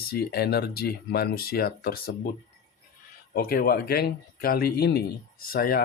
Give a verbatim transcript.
si energi manusia tersebut. Oke Wak Geng, kali ini saya